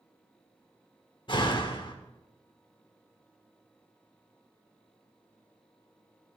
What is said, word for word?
(no speech)